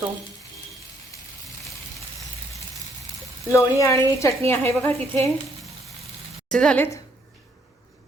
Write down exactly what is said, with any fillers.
तो लोणी आणि चटणी आहे बघा तिथे. कसे झालेत?